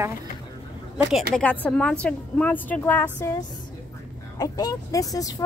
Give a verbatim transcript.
Look at, they got some monster monster glasses. I think this is for